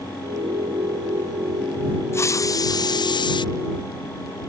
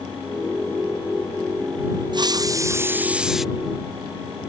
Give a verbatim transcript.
(no speech)